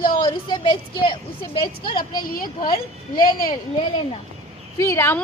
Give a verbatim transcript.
और उसे बेच के उसे बेचकर अपने लिए घर ले ले लेना। फिर